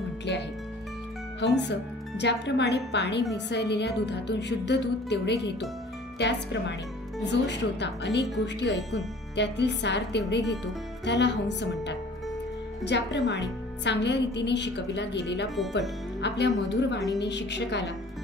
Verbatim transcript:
म्हटले आहे. हंस ज्याप्रमाणे पाणी मिसळलेल्या दुधातून शुद्ध दूध तेवढे घेतो, त्याचप्रमाणे जो श्रोता अनेक गोष्टी ऐकून त्यातील सार तेवढे घेतो त्याला हंस म्हणतात. ज्याप्रमाणे चांगल्या रीतीने शिकविला गेलेला पोपट आपल्या मधुर वाणीने शिक्षकाला